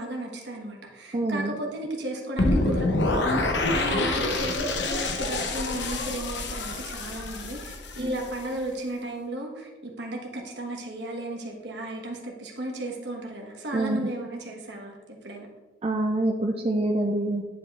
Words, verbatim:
బాగా నచ్చుతాయి అనమాట. కాకపోతే నీకు చేసుకోవడానికి కుదరదు. చాలామంది ఇలా పండుగలు వచ్చిన టైంలో ఈ పండగకి ఖచ్చితంగా చేయాలి అని చెప్పి ఆ ఐటమ్స్ తెప్పించుకొని చేస్తూ ఉంటారు కదా. సో అలా నువ్వేమైనా చేసావా ఎప్పుడైనా? ఎప్పుడు చేయలేదండి.